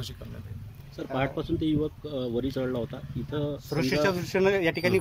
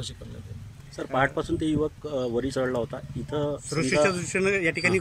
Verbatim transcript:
करण्यात येईल. सर, पहाटपासून ते युवक वरी चढला होता. इथं सुरक्षेच्या दृष्टीनं या ठिकाणी